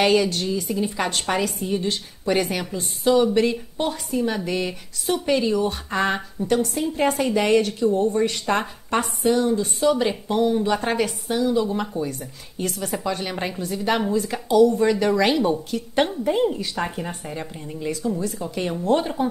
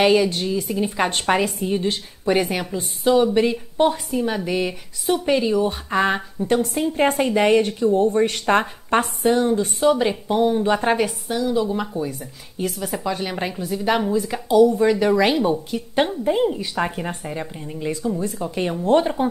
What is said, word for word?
ideia de significados parecidos, por exemplo, sobre, por cima de, superior a. Então, sempre essa ideia de que o over está passando, sobrepondo, atravessando alguma coisa. Isso você pode lembrar, inclusive, da música Over the Rainbow, que também está aqui na série Aprenda Inglês com Música, ok? É um outro